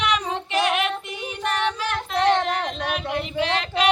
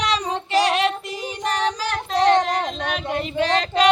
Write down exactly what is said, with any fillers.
मुके तीन में तेरे लगई बेका